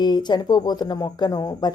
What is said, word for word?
చనిపోబోతున్న మొక్కను